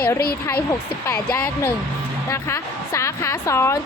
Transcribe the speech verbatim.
รีไทยหกสิบแปดแยกหนึ่งนะคะสาขาสอง